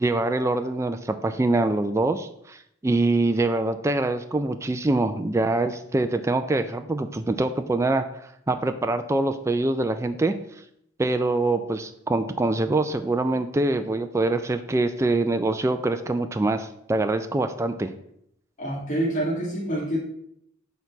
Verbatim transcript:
llevar el orden de nuestra página a los dos. Y de verdad te agradezco muchísimo. Ya este te tengo que dejar porque pues me tengo que poner a, a preparar todos los pedidos de la gente. Pero pues con tu consejo seguramente voy a poder hacer que este negocio crezca mucho más. Te agradezco bastante. Ok, claro que sí, cualquier